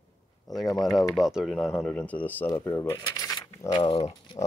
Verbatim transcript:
I think I might have about thirty-nine hundred into this setup here, but uh,